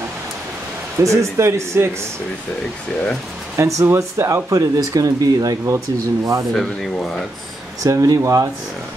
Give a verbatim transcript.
This is thirty-six. thirty-six, yeah. And so what's the output of this going to be, like voltage in watts? seventy watts. seventy watts? Yeah.